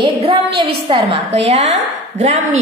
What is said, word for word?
એ ગ્રામ્ય વિસ્તારમાં, કયા? ગ્રામ્ય